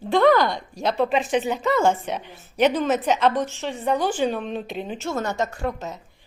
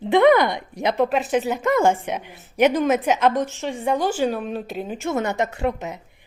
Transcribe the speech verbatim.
Да, я, по-перше, злякалася. Я думаю, це або щось заложено внутрі, ну чого вона так хропе?